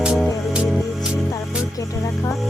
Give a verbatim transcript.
ধুয়ে নিয়েছি, তারপর কেটে রাখা